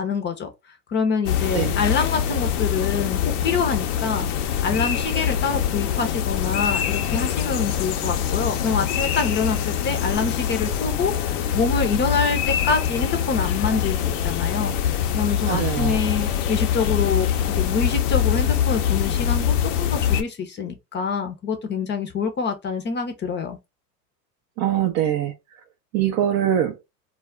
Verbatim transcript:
가는 거죠. 그러면 이제 네. 알람 같은 것들은 꼭 필요하니까 알람 시계를 따로 구입하시거나 이렇게 하시면 좋을 것 같고요. 그럼 아침에 딱 일어났을 때 알람 시계를 끄고 몸을 일어날 때까지 핸드폰을 안 만질 수 있잖아요. 그러면서 맞아요. 아침에 의식적으로, 무의식적으로 핸드폰을 보는 시간도 조금 더 줄일 수 있으니까 그것도 굉장히 좋을 것 같다는 생각이 들어요. 아 네. 이거를